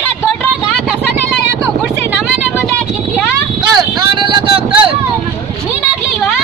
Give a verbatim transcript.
ದೊಡ್ಡರಾಗ ಕಸನೆಲ್ಲ ಯಾಕೋ ಗುಡ್ಸಿ ನಮ್ಮನೆ ಮುಂದೆ ಹಾಕಿದ್ಯಾ? ನಾನೆಲ್ಲ ನೀನಾಗ್ಲಿಲ್ವಾ?